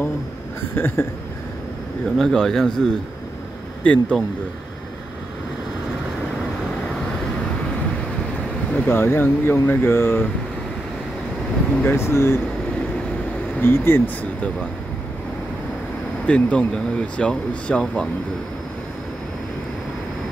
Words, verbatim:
哦，有那个好像是电动的，那个好像用那个应该是锂电池的吧，电动的那个消消防的。